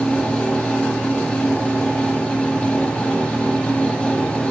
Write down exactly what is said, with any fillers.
(no speech)